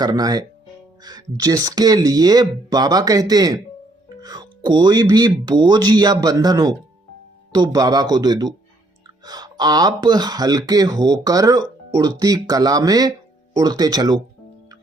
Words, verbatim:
करना है, जिसके लिए बाबा कहते हैं कोई भी बोझ या बंधन हो तो बाबा को दे दो। आप हल्के होकर उड़ती कला में उड़ते चलो।